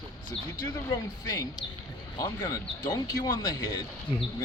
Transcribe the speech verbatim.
So if you do the wrong thing, I'm going to donk you on the head. Mm-hmm.